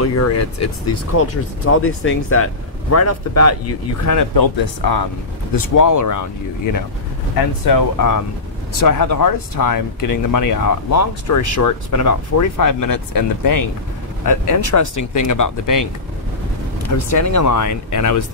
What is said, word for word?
It's it's these cultures. It's all these things that right off the bat you you kind of built this um, this wall around you, you know. And so um, so I had the hardest time getting the money out. Long story short, spent about forty-five minutes in the bank. An interesting thing about the bank, I was standing in line and I was